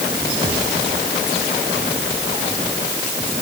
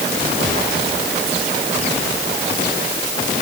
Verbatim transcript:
(no speech)